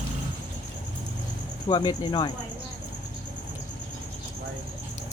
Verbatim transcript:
ถั่วเม็ดนิดหน่อย